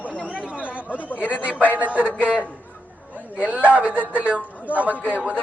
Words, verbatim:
இறுதி பயணத்திற்கு எல்லா விதத்திலும் நமக்கு உதவி